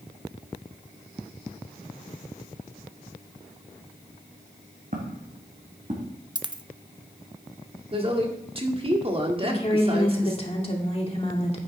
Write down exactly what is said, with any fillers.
There's only two people on deck. They carried him into the tent and laid him on the